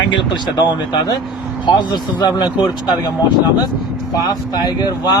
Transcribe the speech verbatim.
yangilik qilishda davom etadi. Hozir sizlar bilan ko'rib chiqargan mashinamiz F A W Tiger